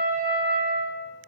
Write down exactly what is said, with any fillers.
(no speech)